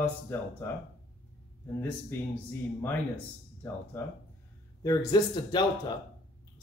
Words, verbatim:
plus delta, and this being z minus delta. There exists a delta